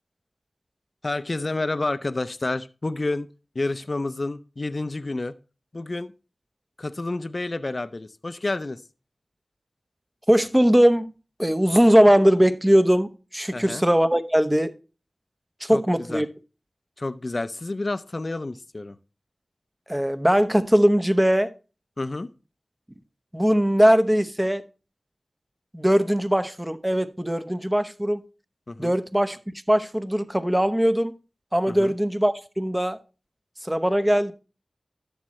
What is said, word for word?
Herkese merhaba arkadaşlar. Bugün yarışmamızın yedinci günü. Bugün katılımcı Bey ile beraberiz. Hoş geldiniz. Hoş buldum. Ee, uzun zamandır bekliyordum. Hı Şükür hı. sıra bana geldi. Çok Çok güzel. mutluyum. Çok güzel. Sizi biraz tanıyalım istiyorum. Ee, ben katılımcı B. Hı hı. Bu neredeyse dördüncü başvurum. Evet, bu dördüncü başvurum. Hı hı. Dört baş, üç başvurudur kabul almıyordum. Hı Ama hı. dördüncü başvurumda sıra bana geldi.